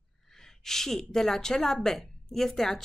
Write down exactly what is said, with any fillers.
Și de la C la B este